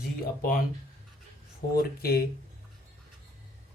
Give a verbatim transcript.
जी upon four के